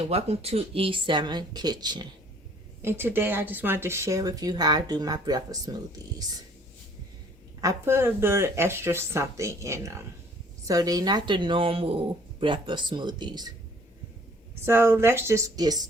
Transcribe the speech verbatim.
Welcome to E seven Kitchen, and today I just wanted to share with you how I do my breakfast smoothies. I put a little extra something in them, so they're not the normal breakfast smoothies. So let's just get started.